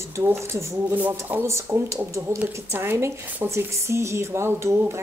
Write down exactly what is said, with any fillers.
door te voeren, want alles komt op de goddelijke timing. Want ik zie hier wel doorbraak.